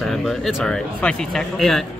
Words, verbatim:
Sad, but it's alright. Spicy taco? Yeah.